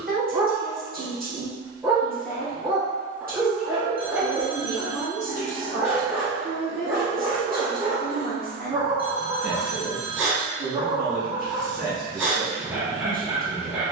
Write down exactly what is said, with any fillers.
"Don't test Gigi," he said. "Just let her be honest herself. There is danger to be like that." Henceforth, all knowledge was possessed with such acute utility